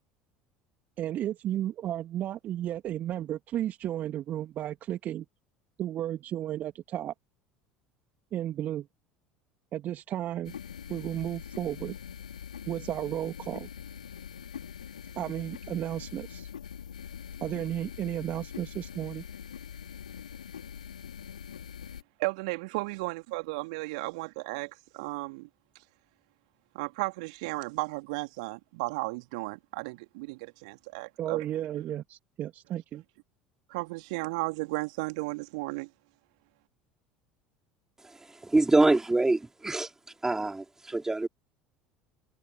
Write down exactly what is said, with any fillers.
And if you are not yet a member, please join the room by clicking the word join at the top in blue. At this time, we will move forward with our roll call. I mean, announcements. Are there any, any announcements this morning? Elder Nate, before we go any further, Amelia, I want to ask um, uh, Prophetess Sharon about her grandson, about how he's doing. I didn't. Get, we didn't get a chance to ask. Oh, yeah, yes, yes. Thank you. Prophetess Sharon, how's your grandson doing this morning? He's doing great. Uh, for y'all to